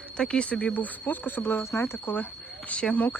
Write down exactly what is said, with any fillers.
Такий собі був спуск, особливо, знаєте, коли ще мокрий.